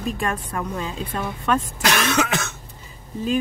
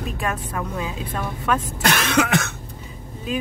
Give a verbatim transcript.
big girl somewhere. It's our first time living